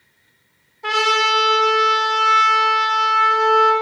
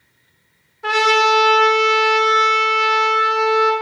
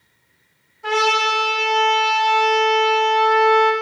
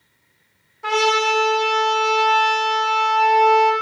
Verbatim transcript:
(no speech)